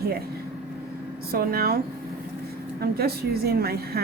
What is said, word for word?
here. So now I'm just using my hand